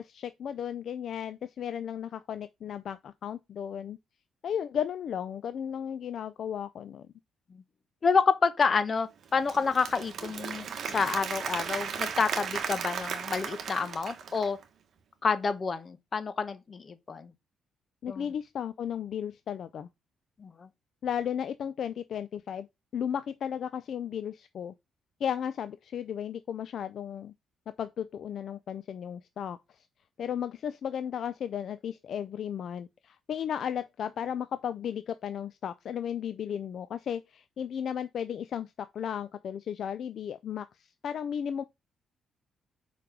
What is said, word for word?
check mo dun ganyan, tas meron lang naka-connect na bank account dun. Ayun ganun lang, ganun lang yung ginagawa ko nun. Pero kapagka ano, paano ka nakakaipon sa araw-araw? Nagtatabi ka ba ng maliit na amount o kada buwan? Paano ka nag-iipon? Yung Naglilista ako ng bills talaga. ah, Lalo na itong twenty twenty-five, lumaki talaga kasi yung bills ko. Kaya nga sabi ko sa'yo 'di ba, hindi ko masyadong napagtutuunan ng pansin yung stocks. Pero mas mas maganda kasi dun at least every month, may inaalat ka para makapagbili ka pa ng stocks. Alam mo yung bibilhin mo kasi hindi naman puwedeng isang stock lang katulad sa Jollibee, max parang minimum